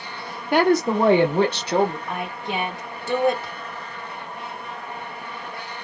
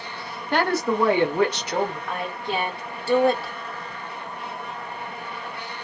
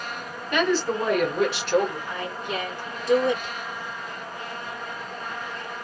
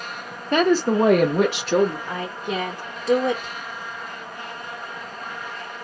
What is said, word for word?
That is the way in which children I can't do it.